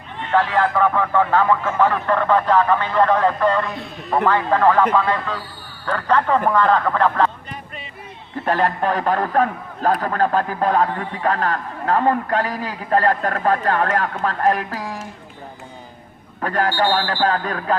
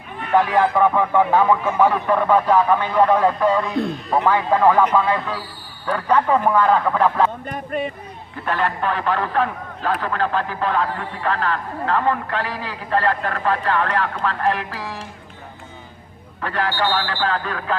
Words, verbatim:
Kita lihat penonton, namun kembali terbaca. Kami lihat oleh Ferry, pemain Tanah Lapang F C, terjatuh mengarah kepada belakang. Kita lihat Boy barusan langsung mendapati bola di sisi kanan. Namun kali ini kita lihat terbaca oleh Akman L B, penjaga gawang daripada Dirga.